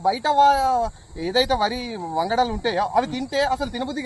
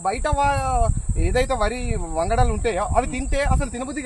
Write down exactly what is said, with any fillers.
బయట ఏదైతే వరి వంగడాలు ఉంటాయో అవి తింటే అసలు తినబుద్ధి